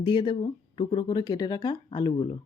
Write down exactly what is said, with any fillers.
দিয়ে দেব টুকরো করে কেটে রাখা আলুগুলো।